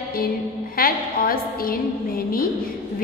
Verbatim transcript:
in help us in many ways.